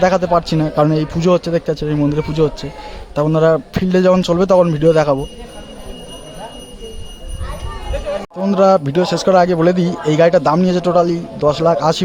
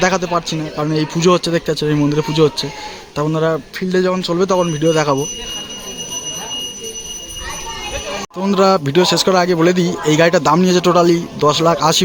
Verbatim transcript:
দেখাতে পারছি না, কারণ এই পুজো হচ্ছে, দেখতে পাচ্ছেন এই মন্দিরে পুজো হচ্ছে। তা ওনারা ফিল্ডে যখন চলবে তখন ভিডিও দেখাবো। তো বন্ধুরা ভিডিও শেষ করার আগে বলে দিই, এই গাড়িটার দাম নিয়েছে টোটালি দশ লাখ আশি